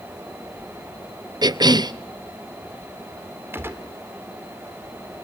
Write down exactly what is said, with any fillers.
(no speech)